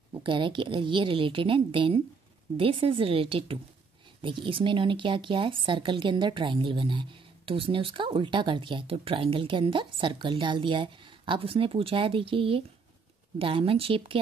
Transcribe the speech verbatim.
वो कह रहा है कि अगर ये रिलेटेड है then this is related to. देखिए इसमें इन्होंने क्या किया है, सर्कल के अंदर ट्राइंगल बना है तो उसने उसका उल्टा कर दिया है, तो ट्राइंगल के अंदर सर्कल डाल दिया है। अब उसने पूछा है देखिए ये डायमंड शेप के